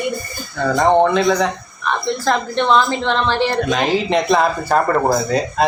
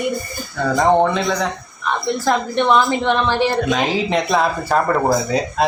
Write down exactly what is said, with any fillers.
அதெல்லாம் ஒன்றும் இல்லை தான். ஆப்பிள் சாப்பிட்டுட்டு வாமிட் வர மாதிரியே இருக்கு. நைட் நேரத்தில் ஆப்பிள் சாப்பிடக்கூடாது.